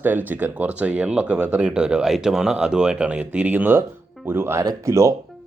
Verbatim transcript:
Style chicken കുറച്ച് എള്ളൊക്കെ വെതറിയിട്ട ഒരു ഐറ്റമാണ്. അതുമായിട്ടാണ് എത്തിയിരിക്കുന്നത്. ഒരു അര കിലോ